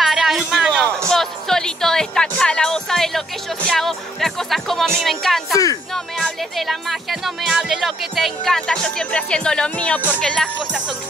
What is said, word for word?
Hermano, vos solito destacá la voz, sabés lo que yo sí hago, las cosas como a mí me encantan. Sí. No me hables de la magia, no me hables lo que te encanta, yo siempre haciendo lo mío porque las cosas son